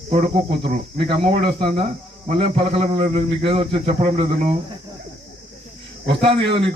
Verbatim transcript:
కొడుకు కూతురు. నీకు అమ్మఒడి వస్తుందా? మళ్ళీ పలకలం లేదు, నీకేదో వచ్చి చెప్పడం లేదు, నువ్వు వస్తుంది కదా నీకు.